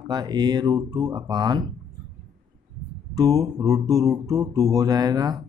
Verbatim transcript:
का ए root two upon two root two root two to हो जाएगा